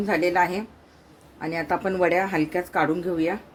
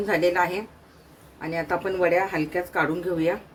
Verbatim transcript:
झालेला आहे आणि आता आपण वड्या हलक्याच काढून घेऊया.